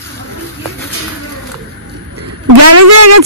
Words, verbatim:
গ্যারেজে